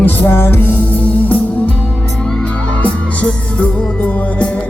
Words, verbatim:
ฉันฉันรู้ตัวเอง